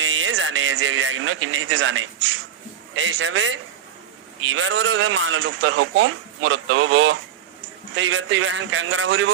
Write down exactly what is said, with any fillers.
জানে যে জাগিন কিনে হিতে জানে এই হিসাবে এবার ওর মাল ডক্টর হুকুম মুরত্তব তো এবার তো এবার কাঙ্গারা হরিব